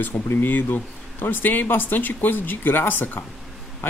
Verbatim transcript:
comprimido. Então eles têm aí bastante coisa de graça, cara.